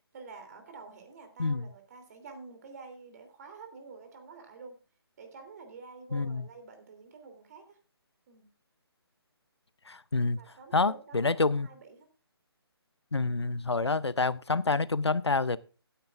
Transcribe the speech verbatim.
Nên là ở cái đầu hẻm nhà tao là Ừm. người ta sẽ giăng một cái dây để khóa hết những người ở trong đó lại luôn, để tránh là đi ra đi vô rồi Ừm. lây bệnh từ những cái vùng khác á. Ừm. Ừm, Mà xóm tao đó, lúc thì đó nói hổng có chung ai bị hết. Ừm, hồi đó thì tao xóm tao nói chung xóm tao thì